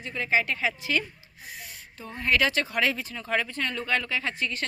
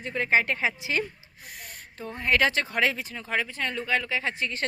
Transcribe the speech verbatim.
করে কাইটে খাচ্ছি। তো এটা হচ্ছে ঘরের পিছনে, ঘরের পিছনে লুকায় লুকায় খাচ্ছি কিসের